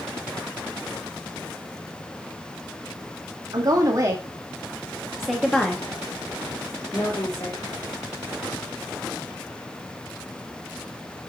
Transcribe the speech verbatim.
I'm going away. Say goodbye. No answer.